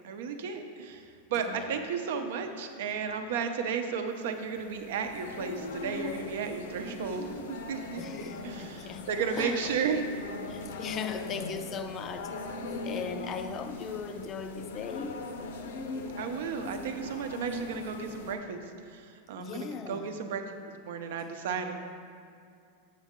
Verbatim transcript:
I really can't. But I thank you so much, and I'm glad today. So it looks like you're gonna be at your place today. You're gonna be at your threshold. Yeah. They're gonna make sure. Yeah, thank you so much. And I hope you enjoy this day. I will. I thank you so much. I'm actually gonna go get some breakfast. I'm gonna go Yeah. get some breakfast this morning. I decided